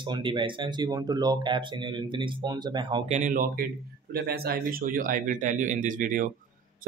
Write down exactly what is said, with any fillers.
phone device. Friends, you want to lock apps in your Infinix phone, so how can you lock it? Today friends, I will show you, I will tell you in this video.